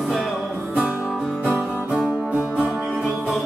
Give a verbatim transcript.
myself.